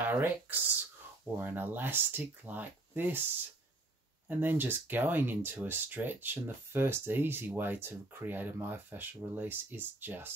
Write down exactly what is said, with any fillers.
X or an elastic like this, and then just going into a stretch. And the first easy way to create a myofascial release is just